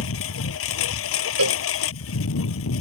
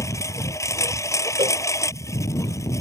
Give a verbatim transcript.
(no speech)